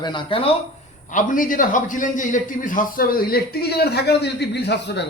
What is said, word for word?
না কেন আপনি যেটা ভাবছিলেন যে ইলেকট্রিক বিল সাতশো ইলেকট্রিক যেখানে থাকে না তো ইলেকট্রিক বিল সাতশো টাকা